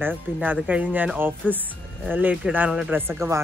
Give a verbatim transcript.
പിന്നെ അത് കഴിഞ്ഞ് ഞാൻ ഓഫീസിലേക്ക് ഇടാനുള്ള ഡ്രസ്സൊക്കെ വാങ്ങി